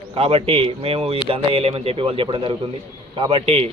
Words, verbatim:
కాబట్టి మేము ఈ దందా వేయలేమని చెప్పి వాళ్ళు చెప్పడం జరుగుతుంది. కాబట్టి